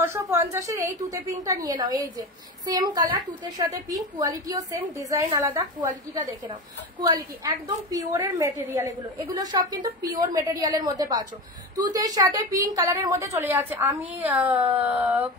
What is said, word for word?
নশো পঞ্চাশের এই তুতে পিনটা নিয়ে নাও। এই যে সেম কালার, তুতের সাথে পিন, কোয়ালিটিও সেম, ডিজাইন আলাদা, কোয়ালিটিটা দেখে নাও। কোয়ালিটি একদম পিওরের মেটেরিয়াল, এগুলো এগুলো সব কিন্তু পিওর মেটেরিয়ালের মধ্যে পাচ্ছ। তুতের সাথে পিঙ্ক কালারের মধ্যে চলে যাচ্ছে। আমি